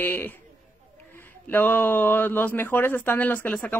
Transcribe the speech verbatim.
Eh, lo, los mejores están en los que le sacamos